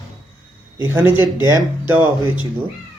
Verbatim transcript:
এখানে যে ড্যাম্প দেওয়া হয়েছিল